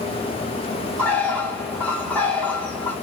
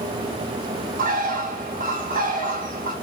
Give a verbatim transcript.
(no speech)